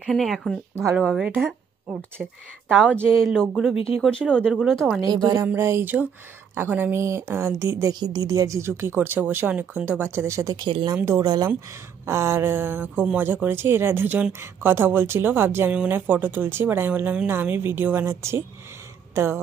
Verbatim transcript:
এখানে এখন ভালোভাবে এটা উঠছে। তাও যে লোকগুলো বিক্রি করছিল ওদেরগুলো তো অনেক। এবার আমরা এই যে এখন আমি দেখি দিদি আর জিজু কী করছে বসে। অনেকক্ষণ তো বাচ্চাদের সাথে খেললাম, দৌড়ালাম, আর খুব মজা করেছি। এরা দুজন কথা বলছিল, ভাবছি আমি মনে হয় ফটো তুলছি, বাট আমি বললাম না, আমি ভিডিও বানাচ্ছি। তো